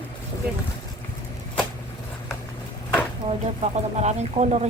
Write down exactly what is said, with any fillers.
Okay. Order pa ako na maraming color.